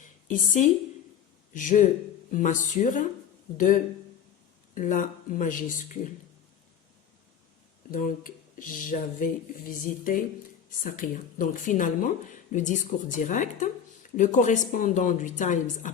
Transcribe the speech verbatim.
Ici, je m'assure de la majuscule. Donc, j'avais visité Saqiya. Donc, finalement, le discours direct, le correspondant du Times